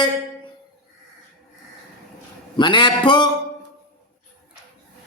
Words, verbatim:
Manepo